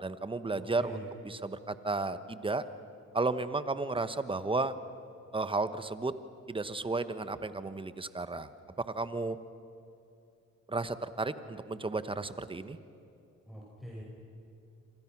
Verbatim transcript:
dan kamu belajar untuk bisa berkata tidak kalau memang kamu ngerasa bahwa, eee, hal tersebut tidak sesuai dengan apa yang kamu miliki sekarang. Apakah kamu merasa tertarik untuk mencoba cara seperti ini? Oke.